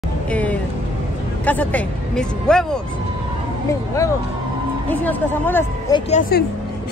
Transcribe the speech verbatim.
Eh, cásate, mis huevos, mis huevos. Y si nos casamos, las, eh, ¿qué hacen?